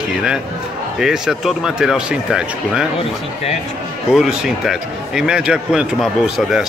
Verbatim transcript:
Aqui, né? Esse é todo material sintético, né? Couro sintético. Couro sintético. Em média, quanto uma bolsa dessa?